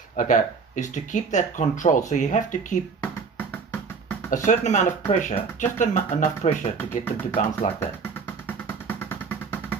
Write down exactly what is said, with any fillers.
okay, is to keep that control. So you have to keep a certain amount of pressure, just en enough pressure to get them to bounce like that.